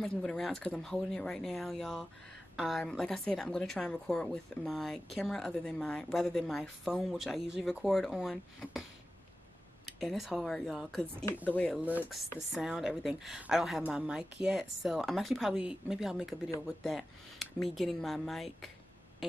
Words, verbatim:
moving around because I'm holding it right now, y'all. I'm like I said, I'm gonna try and record with my camera other than my rather than my phone, which I usually record on. And it's hard, y'all, because the way it looks, the sound, everything. I don't have my mic yet, so I'm actually probably maybe I'll make a video with that, me getting my mic